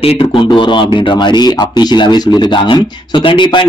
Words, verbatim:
Update கொண்டு வரோம் அப்படின்ற மாதிரி அபிஷியலாவே சொல்லியிருக்காங்க. சோ கண்டிப்பா